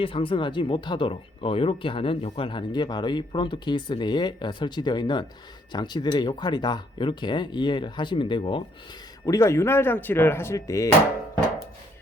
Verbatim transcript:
상승하지 못하도록 어, 이렇게 하는 역할을 하는 게 바로 이 프론트 케이스 내에 어, 설치되어 있는 장치들의 역할이다. 이렇게 이해를 하시면 되고, 우리가 윤활 장치를 하실 때